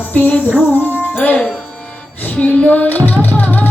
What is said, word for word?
পেধু শিলয়া